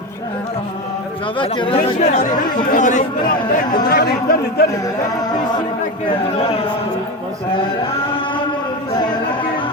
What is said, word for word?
Cavak